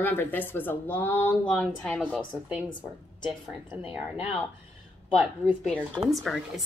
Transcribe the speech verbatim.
Remember, this was a long, long time ago, so things were different than they are now. But Ruth Bader Ginsburg is